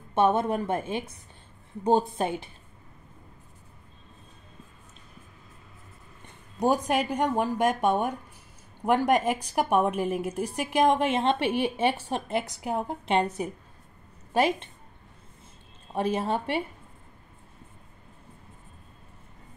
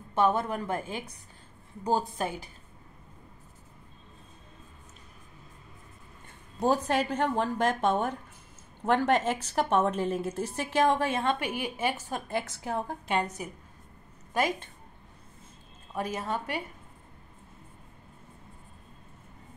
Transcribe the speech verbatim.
power one by x both side. Both side में हम one by power one by x का power ले लेंगे, तो इससे क्या होगा, यहाँ पे ये एक्स और एक्स क्या होगा, कैंसिल, राइट। और यहाँ पे